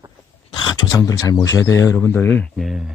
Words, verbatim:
다 조상들을 잘 모셔야 돼요, 여러분들. 예.